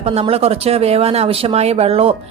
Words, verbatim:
അപ്പം നമ്മൾ കുറച്ച് വേവാൻ ആവശ്യമായ വെള്ളവും